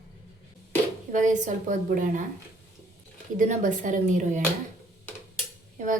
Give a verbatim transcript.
ಇವಾಗ ಸ್ವಲ್ಪ ಹೊತ್ತು ಬಿಡೋಣ. ಇದನ್ನು ಬಸ್ಸಾರಿಗೆ ನೀರು ಒಯ್ಯೋಣ. ಇವಾಗ